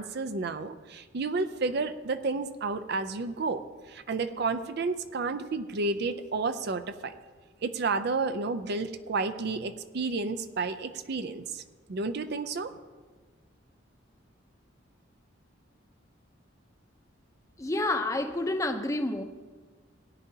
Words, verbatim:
answers now, you will figure the things out as you go. And that confidence can't be graded or certified. It's rather, you know, built quietly, experience by experience. Don't you think so? Yeah, I couldn't agree more.